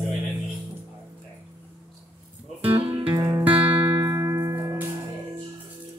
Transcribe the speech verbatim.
join in our thing.